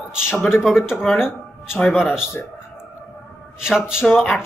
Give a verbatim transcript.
শব্দটি পবিত্র কোরআনে ছয়বার আসছে। সাতশো আট